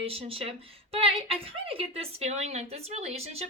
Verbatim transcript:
relationship. But I, I kind of get this feeling like this relationship